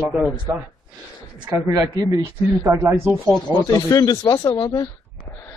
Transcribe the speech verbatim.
Das, da. Das kann es mir gleich geben, ich ziehe mich da gleich sofort raus. Warte, ich filme das Wasser, warte.